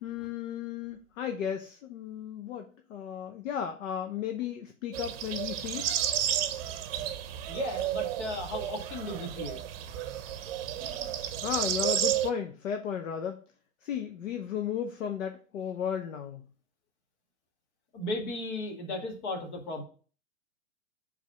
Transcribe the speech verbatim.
Hmm, I guess. Mm, what? Uh, yeah, uh, maybe speak up when we see it. Yeah, but uh, how often do we see it? Ah, you have a good point. Fair point, rather. See, we've removed from that old world now. Maybe that is part of the problem.